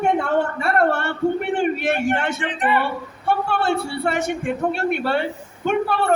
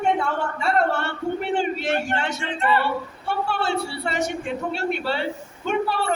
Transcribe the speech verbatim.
나와, 나라와 국민을 위해 일하셨고 헌법을 준수하신 대통령님을 불법으로